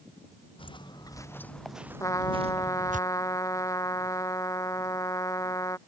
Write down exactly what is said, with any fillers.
(no speech)